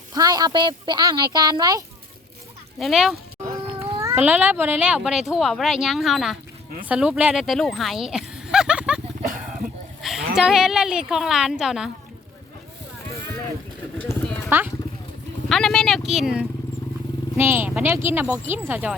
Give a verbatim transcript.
พายเอาไปไปอ้างไอการไว้เร็วๆกันเลยเลยบ่ได้แล้วบ่ได้ทั่วบ่ได้ยั้งเฮานะสรุปแล้วได้แต่ลูกหายเจ้าเห็นและลีดของร้านเจ้านะปะเอาน่ะแม่แนวกินแน่บัดแนวกินน่ะบ่กินสาวจอย